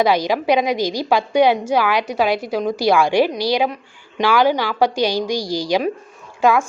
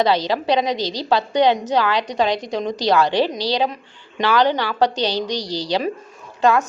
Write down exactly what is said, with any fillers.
ஐம்பதாயிரம். பிறந்த தேதி பத்து அஞ்சு ஆயிரத்தி தொள்ளாயிரத்தி தொண்ணூற்றி ஆறு. நேரம் நாலு நாற்பத்தி ஐந்து ஏஎம். ராசி